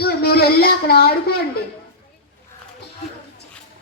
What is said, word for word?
మీరు వెళ్ళి అక్కడ ఆడుకోండి.